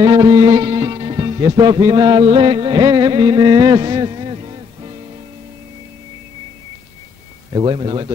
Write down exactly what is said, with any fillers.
και στο φινάλε έμεινες. Εγώ έμεινα με το